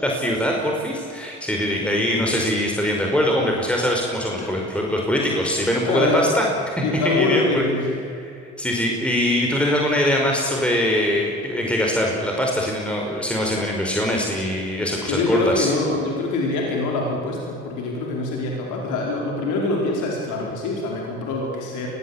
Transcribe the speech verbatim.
La ciudad, porfis. Sí, sí, sí, ahí no sé si estarían de acuerdo. Hombre, pues ya sabes cómo son los, poli- los políticos. Si ven un poco de Claro, pasta, están irían por- burros. Sí, sí. ¿Y tú tienes alguna idea más sobre en qué gastar la pasta si no, si no vas a hacer inversiones y esas cosas Yo creo que gordas? no, yo creo que diría que no a la propuesta, porque yo creo que no sería capaz. O sea, lo, lo primero que uno piensa es, claro que sí, o sea, me compro lo que sea